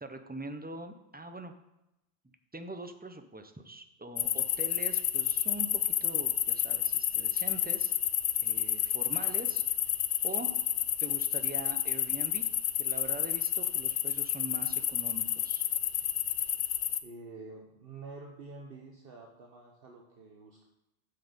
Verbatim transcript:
Te recomiendo, ah, bueno, tengo dos presupuestos. O- hoteles, pues son un poquito, ya sabes, este, decentes, eh, formales, o te gustaría Airbnb, que la verdad he visto que los precios son más económicos. Eh, un Airbnb se adapta más a lo que busco.